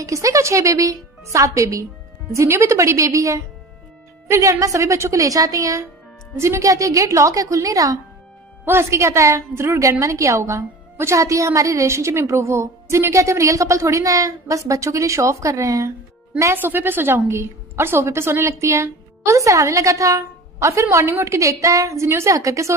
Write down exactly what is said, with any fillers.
किसने कहा छह बेबी? सात बेबी। जिन्नू भी तो बड़ी बेबी है। फिर ग्रैंडमा सभी बच्चों को ले जाती हैं। जिन्नू कहती है गेट लॉक है, खुल नहीं रहा। वो हंस के कहता है जरूर ग्रैंडमा ने किया होगा, वो चाहती है हमारी रिलेशनशिप इंप्रूव हो। जिन्नू कहते हैं हम रियल कपल थोड़ी ना है, बस बच्चों के लिए शो ऑफ कर रहे हैं। मैं सोफे पे सो जाऊंगी। और सोफे पे सोने लगती है। उसे सराहने लगा था और फिर मॉर्निंग में उठ के देखता है जिन्नू से हक करके सो